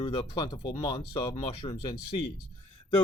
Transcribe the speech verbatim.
the plentiful months of mushrooms and seeds.